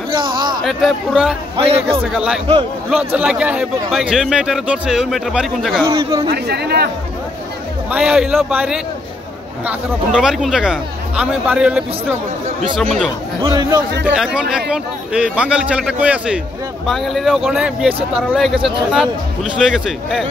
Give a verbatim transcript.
এটা পুরা বাইরে গেছে গলা লজ্জা লাগা হে বাইরে যে মেটারে ধরছে ওই মেটার বাড়ি কোন জায়গা বাড়ি জানি না মায়া হইলো বাইরে কাকরা তোমার বাড়ি কোন জায়গা আমি বাড়ি হইলো বিশ্রামগঞ্জ বিশ্রামগঞ্জ বুড়িনো এখন এখন এই বাঙালি ছেলেটা কই আছে বাঙালিরা ওখানে বিএসএ তারা লয়ে গেছে থানা পুলিশ লয়ে গেছে